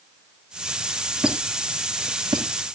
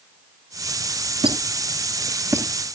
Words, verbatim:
(no speech)